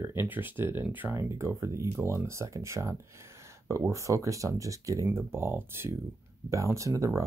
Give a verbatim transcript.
You're interested in trying to go for the eagle on the second shot, but we're focused on just getting the ball to bounce into the rough